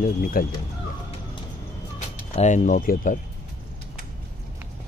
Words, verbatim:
निकल जाएगी। एन मौके पर